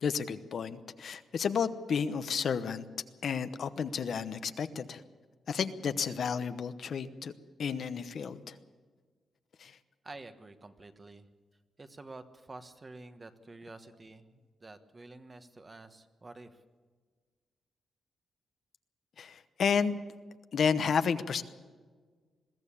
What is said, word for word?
That's a good point. It's about being observant and open to the unexpected. I think that's a valuable trait to, in any field. I agree completely. It's about fostering that curiosity, that willingness to ask, what if? And then having the pers-